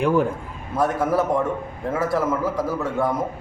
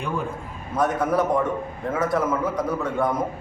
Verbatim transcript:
ఏ ఊరు? మాది కందలపాడు, వెంకటాచలం మండలం, కందలపాడు గ్రామం.